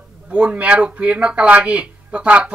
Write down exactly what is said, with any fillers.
bone म्यारो फेर्नका लागि तथा